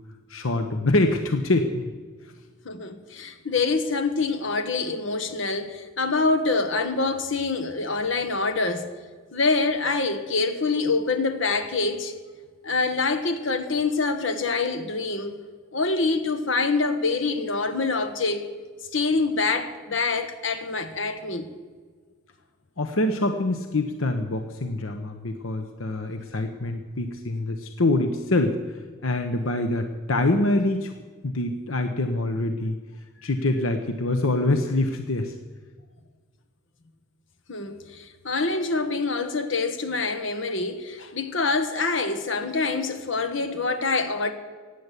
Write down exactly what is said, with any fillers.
short break today. There is something oddly emotional about uh, unboxing online orders where I carefully open the package uh, like it contains a fragile dream only to find a very normal object staring back, back at, my, at me. Offline shopping skips the unboxing drama because the excitement peaks in the store itself, and by the time I reach the item already treated like it was always left there. Hmm. Online shopping also tests my memory because I sometimes forget what I ordered